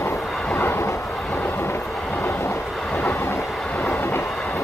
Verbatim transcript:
(no speech)